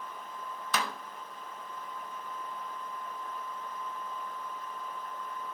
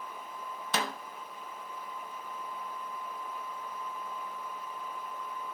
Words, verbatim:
(no speech)